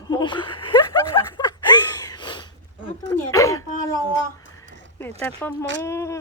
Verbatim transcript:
Tôi nhẹ tay ba lâu à. Nhẹ tay ba mông.